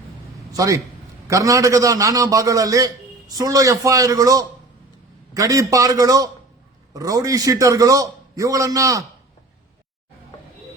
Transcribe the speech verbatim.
ಸಾರಿ ಕರ್ನಾಟಕದ ನಾನಾ ಭಾಗಗಳಲ್ಲಿ ಸುಳ್ಳು ಎಫ್ಐಆರ್ಗಳು, ಗಡೀಪಾರ್ಗಳು, ರೌಡಿ ಶೀಟರ್ಗಳು ಇವುಗಳನ್ನ